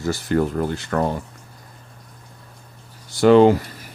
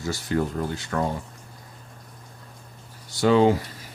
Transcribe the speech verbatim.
Just feels really strong. So